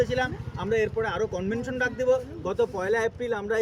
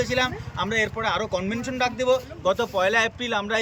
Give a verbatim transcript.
আমরা এরপরে আরও কনভেনশন ডাক দেবো। গত পয়লা এপ্রিল আমরা